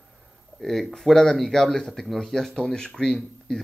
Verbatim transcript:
eh, fueran amigables la tecnología Stone Screen y